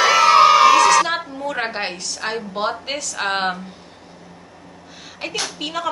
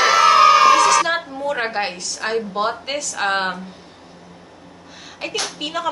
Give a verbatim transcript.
This is not mura, guys. I bought this, um, I think pinaka